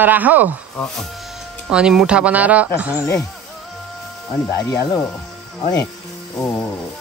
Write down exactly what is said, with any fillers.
राखौ अनि मुठा बनाएर अनि भारी हालो अनि ओ